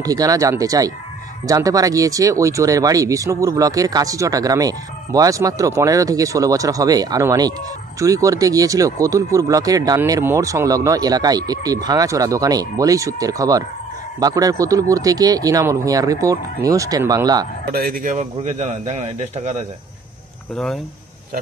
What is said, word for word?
ঠিকানা জানতে চায়। জানতে পারা গিয়েছে ওই চোরের বাড়ি বিষ্ণুপুর ব্লকের কাশিচটা গ্রামে। বয়স মাত্র পনেরো থেকে ষোলো বছর হবে আনুমানিক। চুরি করতে গিয়েছিল কতুলপুর ব্লকের ডান্নের মোড় সংলগ্ন এলাকায় একটি ভাঙাচোরা দোকানে বলেই সূত্রের খবর। বাঁকুড়ার কতুলপুর থেকে Inamul ভূঁইয়ার report, news ten Bangla. এদিকে আবার ঘুরে জানা দেখেন এড্রেসটা কার আছে কোথায়।